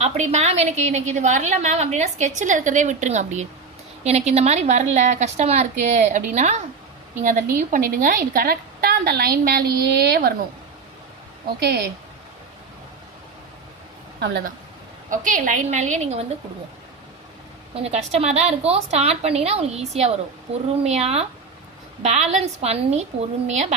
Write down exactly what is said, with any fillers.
அப்படி மேம் எனக்கு எனக்கு இது வரல மேம் அப்படின்னா ஸ்கெட்சில் இருக்கிறதே விட்டுருங்க. அப்படியே எனக்கு இந்த மாதிரி வரல, கஷ்டமாக இருக்குது அப்படின்னா நீங்கள் அதை லீவ் பண்ணிவிடுங்க. இது கரெக்டாக அந்த லைன் மேலேயே வரணும். ஓகே, அவ்வளோதான். ஓகே, லைன் மேலேயே நீங்கள் வந்து கொடுங்க. கொஞ்சம் கஷ்டமாக தான் இருக்கும். ஸ்டார்ட் பண்ணிங்கன்னா உங்களுக்கு ஈஸியாக வரும். பொறுமையாக பேலன்ஸ் பண்ணி பொறுமையாக